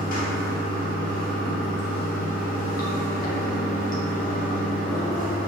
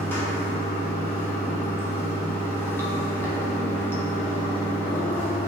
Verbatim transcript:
(no speech)